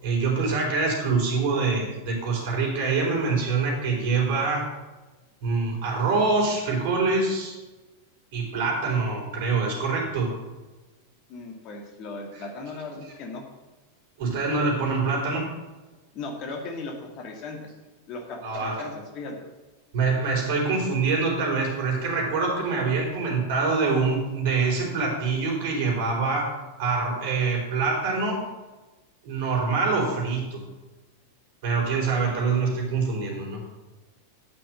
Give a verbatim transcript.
Eh, yo pensaba que era exclusivo de, de Costa Rica. Ella me menciona que lleva mm, arroz, frijoles y plátano, creo, ¿es correcto? Mm, Pues lo del plátano la verdad es que no. ¿Ustedes no le ponen plátano? No, creo que ni los costarricenses. Los Ah, costarricenses, fíjate. me, me estoy confundiendo tal vez, pero es que recuerdo que me habían comentado de un de ese platillo que llevaba ar- eh, plátano normal o frito. Pero quién sabe, tal vez me estoy confundiendo, ¿no?